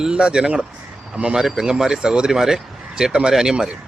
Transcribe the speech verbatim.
എല്ലാ ജനങ്ങളും, അമ്മമാരെ, പെങ്ങന്മാരെ, സഹോദരിമാരെ, ചേട്ടന്മാരെ, അനിയന്മാരെ,